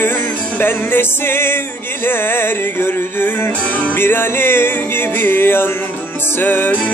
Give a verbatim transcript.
Ben ne sevgiler gördüm, bir alev gibi yandım söndüm.